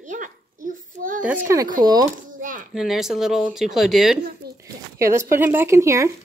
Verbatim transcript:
Yeah, you fall. That's kind of cool. Like that. And there's a little Duplo dude. Here, let's put him back in here.